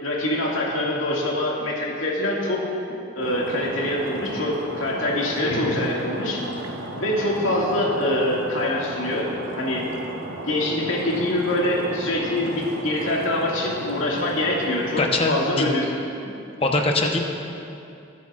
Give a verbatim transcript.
rakibin ataklarını doğrulama mekanikleri falan çok e, kaliteli yapılmış, çok karakter geçişleri çok güzel yapılmış ve çok fazla e, kaynak sunuyor. Hani Genshin Impact'teki gibi böyle sürekli bir geri karakter için uğraşmak gerekmiyor. Çok gacha fazla bölüm. O da gacha değil.